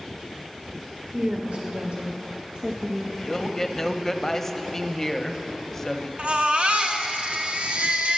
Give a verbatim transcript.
Here, Mister Benjamin, said Louise. You'll get no good by sleeping here, said